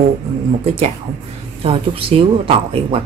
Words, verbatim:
một cái chảo cho chút xíu tỏi hoặc